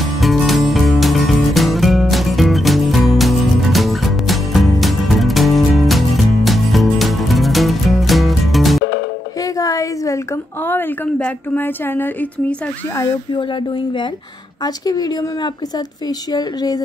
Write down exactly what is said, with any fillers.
Welcome और welcome back to my channel. It's me Sakshi. I hope you all are doing well. आज की video में मैं आपके साथ फेशियल रेजर